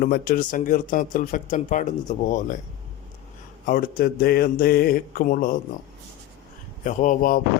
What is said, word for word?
മറ്റൊരു സങ്കീർത്തനത്തിൽ ഭക്തൻ പാടുന്നത് പോലെ അവിടുത്തെ ദയ എന്നേക്കുമുള്ളതെന്ന് യഹോവ